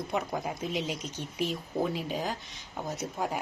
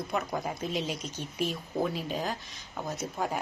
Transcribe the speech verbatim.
พอดกว่าตาตื้อเล่นๆกี่ตีโคนเนี่ยเด้อเอาว่าจะพอด